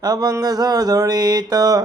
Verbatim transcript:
अभंग सळसळीत